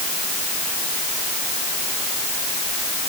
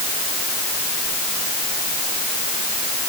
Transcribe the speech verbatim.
(no speech)